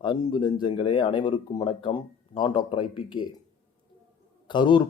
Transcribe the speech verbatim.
அன்பு நெஞ்சங்களே, அனைவருக்கும் வணக்கம். நான் doctor I P K. Karur